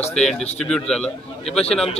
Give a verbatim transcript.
ते डिस्ट्रीब्यूट झालं हे भशेन आमचे